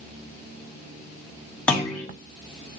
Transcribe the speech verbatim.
(no speech)